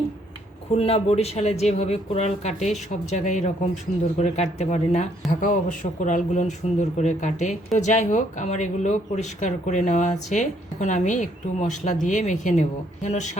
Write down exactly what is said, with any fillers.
খুলনা বরিশালে যেভাবে কোরাল কাটে সব জায়গায় এরকম সুন্দর করে কাটতে পারে না। ঢাকাও অবশ্য কোরালগুলো সুন্দর করে কাটে। তো যাই হোক, আমার এগুলো পরিষ্কার করে নেওয়া আছে। এখন আমি একটু মশলা দিয়ে মেখে নেব। এখানে